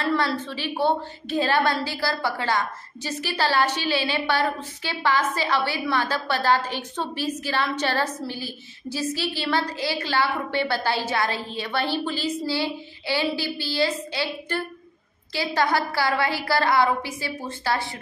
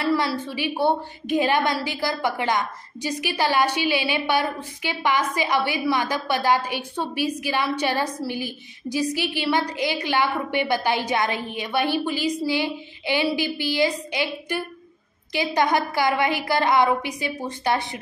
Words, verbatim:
मंसूरी को घेराबंदी कर पकड़ा, जिसकी तलाशी लेने पर उसके पास से अवैध मादक पदार्थ एक सौ बीस ग्राम चरस मिली, जिसकी कीमत एक लाख रुपए बताई जा रही है। वहीं पुलिस ने N D P S act के तहत कार्रवाई कर आरोपी से पूछताछ शुरू